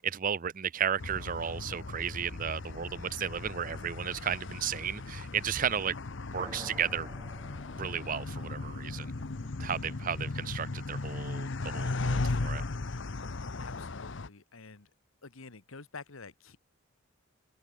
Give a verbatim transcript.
it's well written. The characters are all so crazy in the the world in which they live in, where everyone is kind of insane. It just kind of like works together really well for whatever reason. How they've how they've constructed their whole the whole for it. Absolutely, and again, it goes back into that key